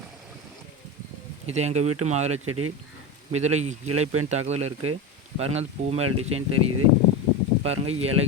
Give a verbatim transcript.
இது எங்கள் வீட்டு மாதுளை செடி. இதில் இலைப்பேன் தாக்குதல் இருக்குது பாருங்கள். அந்த பூ மேல் டிசைன் தெரியுது பாருங்கள். இலை